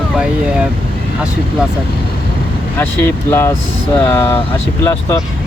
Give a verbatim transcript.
by আশি plus আর আশি plus আশি প্লাস তো